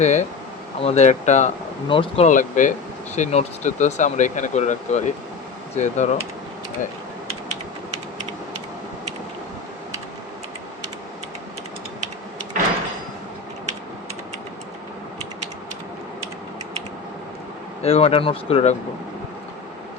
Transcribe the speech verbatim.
আমাদের একটা নোটস করা লাগবে, সেই নোটসটাতে আমরা এখানে করে রাখতে পারি। যে ধরো এরকম একটা নোটস করে রাখবো।